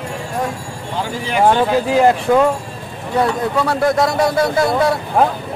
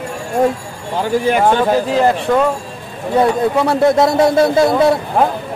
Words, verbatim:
বারো কেজি একশো কমান দাঁড়ান দাঁড়ান দাঁড়ান দাঁড়ান